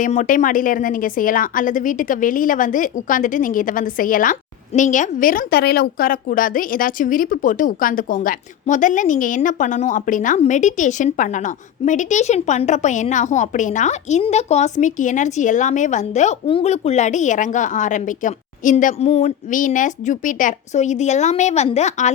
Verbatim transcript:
மொட்டை மாடியில் இருந்து நீங்கள் செய்யலாம், அல்லது வீட்டுக்கு வெளியில் வந்து உட்காந்துட்டு நீங்கள் இதை வந்து செய்யலாம். நீங்கள் வெறும் தரையில் உட்காரக்கூடாது, ஏதாச்சும் விரிப்பு போட்டு உட்காந்துக்கோங்க. முதல்ல நீங்கள் என்ன பண்ணணும் அப்படின்னா மெடிடேஷன் பண்ணணும். மெடிடேஷன் பண்ணுறப்ப என்ன ஆகும் அப்படின்னா இந்த காஸ்மிக் எனர்ஜி எல்லாமே வந்து உங்களுக்குள்ளாடி இறங்க ஆரம்பிக்கும். இந்த மூன், வீனஸ், ஜூபிட்டர், ஸோ இது எல்லாமே வந்து